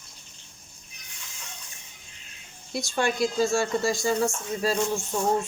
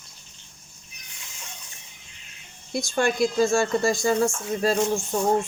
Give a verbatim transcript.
Hiç fark etmez arkadaşlar, nasıl biber olursa olsun.